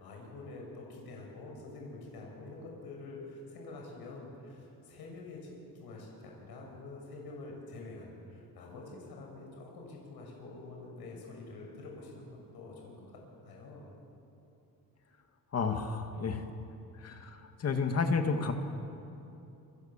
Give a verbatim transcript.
아, 이번에 또 기대하고 선생님을 기대하고 이런 것들을 생각하시면 세 명에 집중하실 게 아니라 그 세 명을 제외한 나머지 사람에 조금 집중하시고 응원의 소리를 들어보시는 것도 좋을 것 같아요. 아, 예. 제가 지금 사실 좀 감,